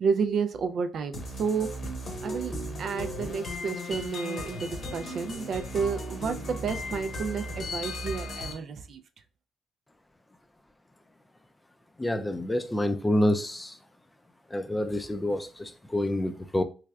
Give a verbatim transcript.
resilience over time. So I will add the next question uh, in the discussion, that uh, what's the best mindfulness advice you have ever received? Yeah, the best mindfulness I've ever received was just going with the flow.